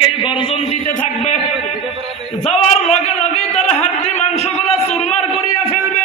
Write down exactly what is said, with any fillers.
গর্জন দিতে থাকবে, যাওয়ার লগে লগে তার হাড্ডি মাংসগুলা চুরমার করিয়া ফেলবে।